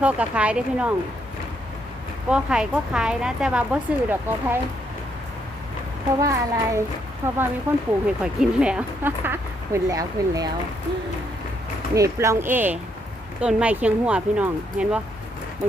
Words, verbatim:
เขาก็ขายได้พี่น้องก็ไข่ก็ขายนะแต่ว่าบ่ซื้อดอกก็ไข่เพราะว่าอะไรเพราะว่ามีคนปลูกให้ข่อยกินแล้วขึ้นแล้วขึ้นแล้วนี่ปลองเอต้นไม้เคียงหัวพี่น้องเห็นบ่